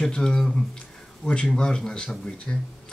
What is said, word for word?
Это очень важное событие.